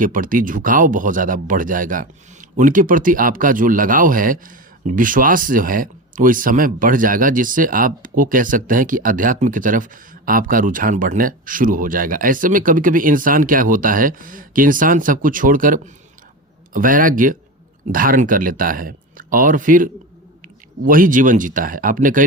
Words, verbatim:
के प्रति झुकाव बहुत ज़्यादा बढ़ जाएगा। उनके प्रति आपका जो लगाव है, विश्वास जो है वो इस समय बढ़ जाएगा, जिससे आपको कह सकते हैं कि अध्यात्म की तरफ आपका रुझान बढ़ने शुरू हो जाएगा। ऐसे में कभी कभी इंसान क्या होता है कि इंसान सब कुछ छोड़कर वैराग्य धारण कर लेता है और फिर वही जीवन जीता है। आपने कई